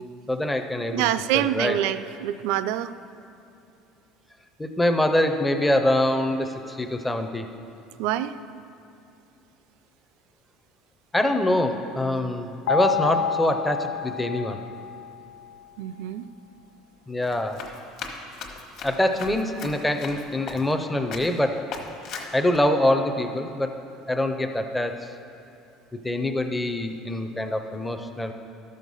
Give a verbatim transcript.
So then I can able Yeah, to spend, same thing right? like with mother. With my mother, it may be around sixty to seventy. Why? I don't know. Um, I was not so attached with anyone. Mm-hmm. Yeah, attached means in a kind in, in emotional way, but I do love all the people, but I don't get attached with anybody in kind of emotional